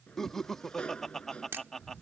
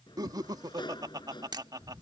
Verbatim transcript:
(no speech)